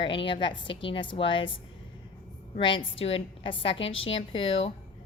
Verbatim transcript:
any of that stickiness was. Rinse, do a, a second shampoo,